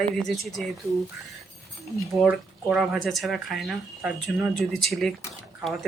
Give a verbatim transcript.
ভেজেছি, যেহেতু বর কড়া ভাজা ছাড়া খায় না, তার জন্য যদি ছেলে খাওয়াতে